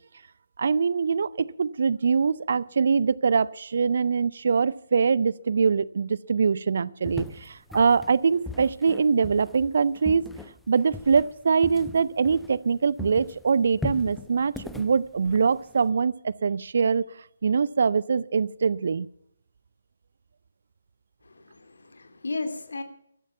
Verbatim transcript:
I mean, you know, it would reduce actually the corruption and ensure fair distribu- distribution actually. Uh, I think, especially in developing countries. But the flip side is that any technical glitch or data mismatch would block someone's essential, you know, services instantly. Yes,